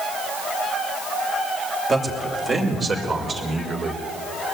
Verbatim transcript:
That's a good thing, said Coniston eagerly.